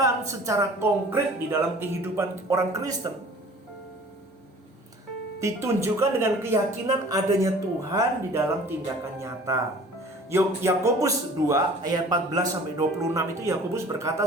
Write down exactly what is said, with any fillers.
secara konkret di dalam kehidupan orang Kristen. Ditunjukkan dengan keyakinan adanya Tuhan di dalam tindakan nyata. Yakobus dua ayat empat belas sampai dua puluh enam itu Yakobus berkata,